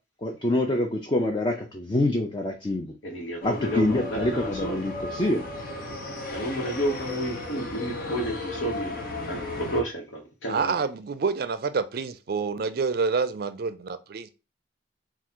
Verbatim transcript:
kwa tunaotaka kuchukua madaraka tuvunje utaratibu. Hapo tukiingia katika mabadiliko, sio? Unajua kama ni kuja kusoma kutosha kwa. Ah, kuboja anafuata principle. Unajua lazima tu na principle.